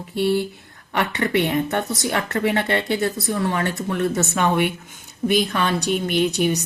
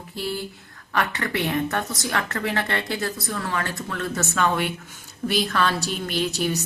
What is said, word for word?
कि ਅੱਠ ਰੁਪਏ ਹੈ ਤਾਂ ਤੁਸੀਂ ਅੱਠ ਰੁਪਏ ਨਾ ਕਹਿ ਕੇ ਜੇ ਤੁਸੀਂ ਅਨੁਮਾਨਿਤ ਮੁੱਲ ਦੱਸਣਾ ਹੋਵੇ ਵੀ ਹਾਂ ਜੀ ਮੇਰੀ ਜੇਬ